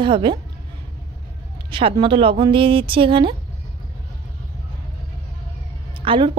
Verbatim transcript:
হবে। স্বাদ মতো লবণ দিয়ে দিচ্ছি এখানে। আলুর